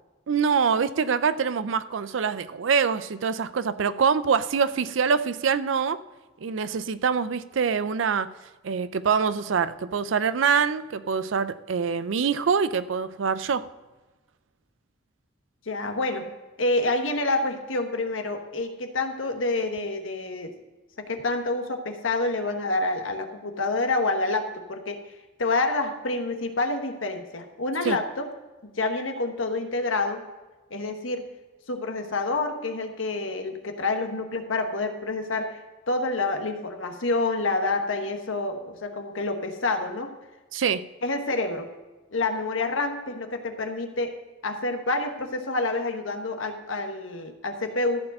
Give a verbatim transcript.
No, viste que acá tenemos más consolas de juegos y todas esas cosas, pero compu así oficial, oficial no. Y necesitamos, viste, una eh, que podamos usar. Que pueda usar Hernán, que pueda usar eh, mi hijo y que pueda usar yo. Ya, bueno, eh, ahí viene la cuestión primero. Eh, ¿qué tanto de, de, de- o sea, qué tanto uso pesado le van a dar a, a la computadora o a la laptop? Porque te voy a dar las principales diferencias. Una Sí. laptop ya viene con todo integrado, es decir, su procesador, que es el que, el que trae los núcleos para poder procesar toda la, la información, la data y eso, o sea, como que lo pesado, ¿no? Sí. Es el cerebro. La memoria RAM es lo que te permite hacer varios procesos a la vez ayudando al, al- al C P U